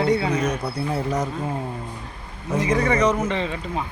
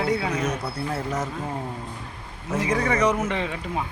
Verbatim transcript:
பார்த்தீங்கன்னா எல்லாருக்கும் இன்னைக்கு இருக்கிற கவர்மெண்ட் கட்டுமா?